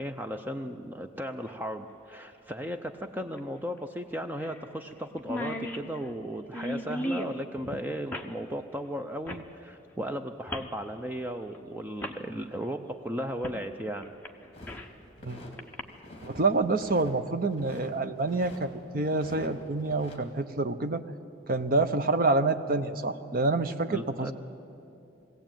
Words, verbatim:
ايه علشان تعمل حرب. فهي كانت فاكره ان الموضوع بسيط يعني، وهي تخش تاخد اراضي معلش كده والحياه سهله، ليه؟ ولكن بقى ايه الموضوع اتطور قوي وقلبت بحرب عالميه واوروبا كلها ولعت يعني. بتلخبط، بس هو المفروض ان المانيا كانت هي سايقه الدنيا، وكان هتلر وكده، كان ده في الحرب العالميه الثانيه صح؟ لان انا مش فاكر ال- تفاصيل.